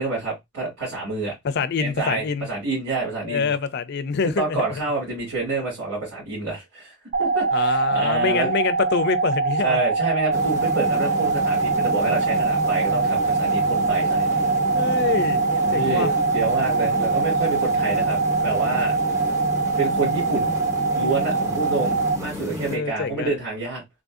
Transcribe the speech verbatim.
เรื่องแบบครับภาษามืออะประสานอินประสานอินประสานอินใช่ประสานอินเออประสานอินตอนก่อนเข้ามันจะมีเทรนเนอร์มาสอนเราประสานอินก่อนอ่าไม่งั้นไม่งั้นประตูไม่เปิดนี่ใช่ใช่ไม่งั้นประตูไม่เปิดแล้วถ้าพูดภาษาอินก็จะบอกให้เราใช้ขนาดไฟก็ต้องทำภาษาอินพ่นไฟใช่เฮ้ยเจ๋งว่ะเดี๋ยวมากเลยแล้วก็ไม่ค่อยเป็นคนไทยนะครับแบบว่าเป็นคนญี่ปุ่นล้วนอะพูดตรงมากสุดแค่อเมริกาเพราะมันเดินทางยาก